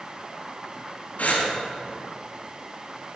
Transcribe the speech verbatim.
(no speech)